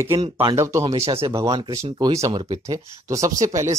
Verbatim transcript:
लेकिन पांडव तो हमेशा से भगवान कृष्ण को ही समर्पित थे। तो सबसे पहले